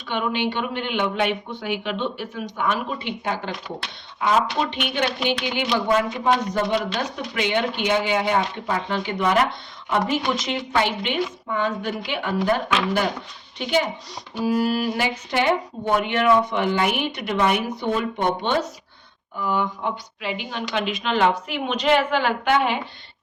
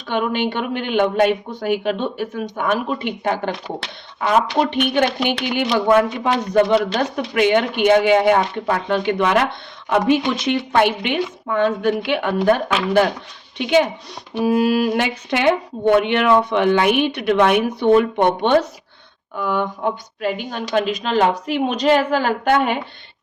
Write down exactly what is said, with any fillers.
करो नहीं करो, मेरी लव लाइफ को सही कर दो, इस इंसान को ठीक ठाक रखो। आपको ठीक रखने के लिए भगवान के पास जबरदस्त प्रेयर किया गया है आपके पार्टनर के द्वारा अभी कुछ ही फाइव डेज पांच दिन के अंदर अंदर, ठीक है। नेक्स्ट है warrior of light, divine soul purpose of spreading unconditional love. सी मुझे ऐसा लगता है